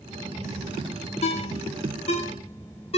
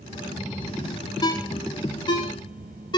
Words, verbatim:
(no speech)